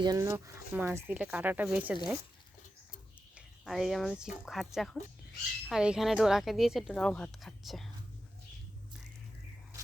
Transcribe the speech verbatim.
এই জন্য মাছ দিলে কাঁটাটা বেঁচে দেয়। আর এই যে আমাদের চিকু খাচ্ছে এখন, আর এখানে ডোরাকে দিয়েছে, ডোরাও ভাত খাচ্ছে।